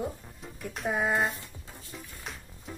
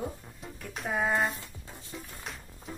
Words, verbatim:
kita